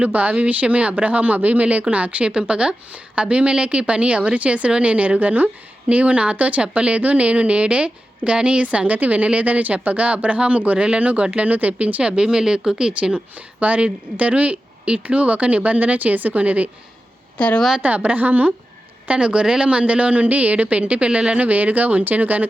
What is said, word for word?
బావి విషయమే అబ్రహాము అబీమెలెకును ఆక్షేపింపగా, అబీమెలెకు ఈ పని ఎవరు చేసిరో నేను ఎరుగను, నీవు నాతో చెప్పలేదు, నేను నేడే గాని ఈ సంగతి వినలేదని చెప్పగా, అబ్రహాము గొర్రెలను గొడ్లను తెప్పించి అబీమెలెకుకి ఇచ్చెను. వారిద్దరూ ఇట్లు ఒక నిబంధన చేసుకొనిరి. తరువాత అబ్రహాము తన గొర్రెల మందలో నుండి ఏడు పెంటి పిల్లలను వేరుగా ఉంచెను గనుక